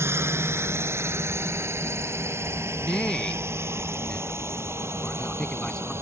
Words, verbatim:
Hey. Okay. Or no, taken by surprise.